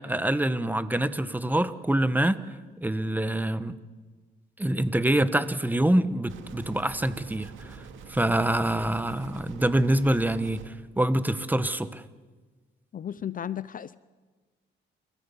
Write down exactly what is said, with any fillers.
اقلل المعجنات في الفطار كل ما ال- الانتاجيه بتاعتي في اليوم بت- بتبقى احسن كتير. فده بالنسبه ل- يعني وجبه الفطار الصبح. بص انت عندك حق.